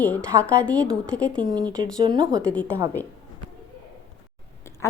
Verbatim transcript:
ঢাকা দিয়ে দু থেকে তিন মিনিটের জন্য হতে দিতে হবে।